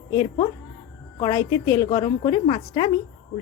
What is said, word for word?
এরপর কড়াইতে তেল গরম করে মাছটা আমি